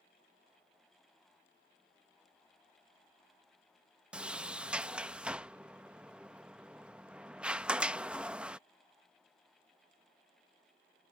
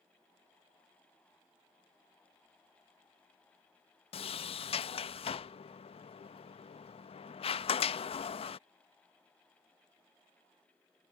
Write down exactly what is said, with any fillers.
(no speech)